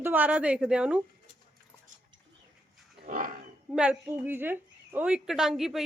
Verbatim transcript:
ਦੁਬਾਰਾ ਦੇਖਦੇ ਆ ਉਹਨੂੰ ਮਿਲ ਪੂਗੀ ਜੇ ਉਹ ਇੱਕ ਟਾਂਗੀ ਪਈ